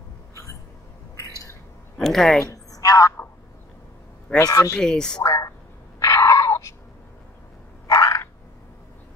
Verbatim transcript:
Okay. Rest in peace.